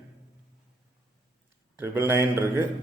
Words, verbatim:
Triple nine இருக்குது.